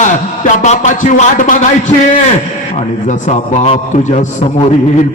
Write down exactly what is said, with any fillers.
त्या बापाची वाट बघायची आणि जसा बाप तुझ्या समोर येईल